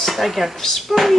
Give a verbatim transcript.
I got the spoon.